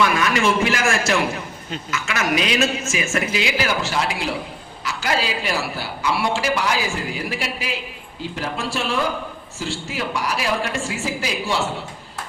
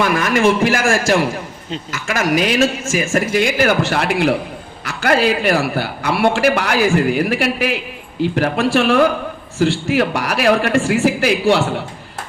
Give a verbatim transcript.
మా నాన్న ఒప్పిలాగా తెచ్చాము. అక్కడ నేను సరిగ్గా చేయట్లేదు అప్పుడు స్టార్టింగ్ లో, అక్క చేయట్లేదు అంతా, అమ్మ ఒకటే బాగా చేసేది. ఎందుకంటే ఈ ప్రపంచంలో సృష్టి బాగా ఎవరికంటే స్త్రీశక్తే ఎక్కువ అసలు.